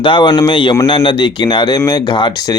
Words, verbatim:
वृंदावन में यमुना नदी किनारे में घाट श्री